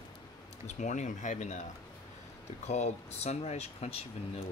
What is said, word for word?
This morning I'm having a, they're called Sunrise Crunchy Vanilla.